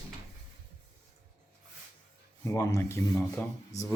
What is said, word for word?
Ванна кімната з